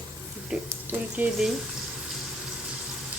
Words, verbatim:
একটু উল্টিয়ে দিই।